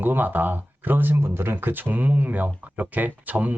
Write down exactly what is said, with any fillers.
궁금하다 그러신 분들은 그 종목명 이렇게 점